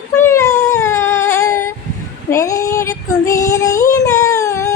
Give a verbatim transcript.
விளையெடுக்கும் வேலையில